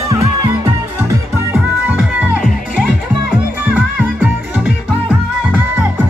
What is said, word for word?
(no speech)